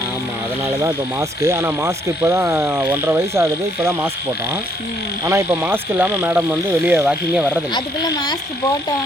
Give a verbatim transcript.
ஆமாம், அதனால தான் இப்போ மாஸ்க்கு. ஆனால் மாஸ்க் இப்போ தான் ஒன்றரை வயசு ஆகுது, இப்போ தான் மாஸ்க் போட்டோம். ஆனால் இப்போ மாஸ்க் இல்லாமல் மேடம் வந்து வெளியே வாக்கிங்கே வர்றதில்லை. அதுக்குள்ளே மாஸ்க் போட்டோம்.